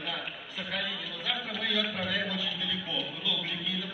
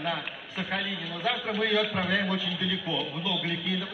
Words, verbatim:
на Сахалине, но завтра мы ее отправляем очень далеко, в Новгород.